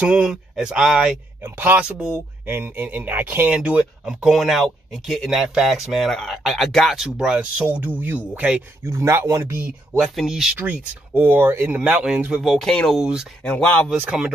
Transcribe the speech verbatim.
soon as I am possible and, and, and I can do it, I'm going out and getting that fax, man. I, I, I got to, bro, and so do you, okay? You do not want to be left in these streets or in the mountains with volcanoes and lavas coming